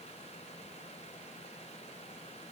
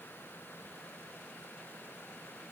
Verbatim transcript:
(no speech)